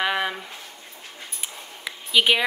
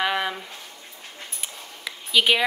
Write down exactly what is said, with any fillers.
Um, you get